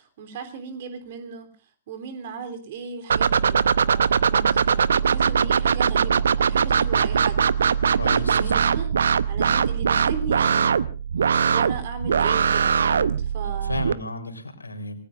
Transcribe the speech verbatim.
ومش عارفة مين جابت منه ومين عملت ايه والحاجات دي كلها. بحس ان هي حاجة غريبة، مبحبش ورا اي حد، بحب علشان اللي يناسبني وانا اعمل ايه. ف فعلا اه عندك حق يعني